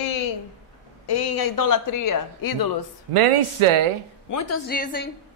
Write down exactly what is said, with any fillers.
em, em idolatria, ídolos. Many say, muitos dizem,